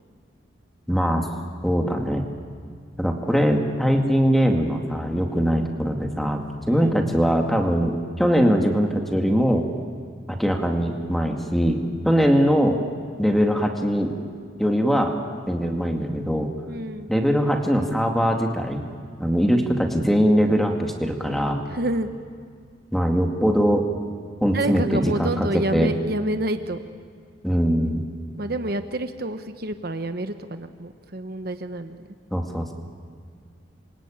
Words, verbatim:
まあ、そうだね。ただこれ、対人ゲームのさ、良くないところでさ、自分たちは多分、去年の自分たちよりも明らかに上手いし、去年のレベルはちよりは全然上手いんだけど、うん。レベルはちのサーバー自体、あの、いる人たち全員レベルアップしてるから、まあ、よっぽど根誰かが詰めて時間かもうどんどんやめ、けて、やめないと。うん、まあでもやってる人多すぎるからやめるとかな、もうそういう問題じゃないもんね。そうそうそう。